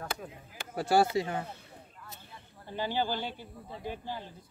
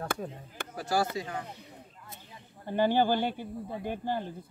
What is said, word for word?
पचास से हाँ ननिया बोले कि डेट ना ले